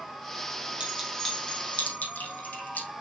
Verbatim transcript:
(no speech)